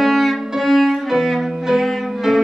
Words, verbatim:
(no speech)